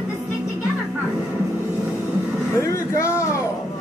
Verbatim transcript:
The stick together part. Here we go.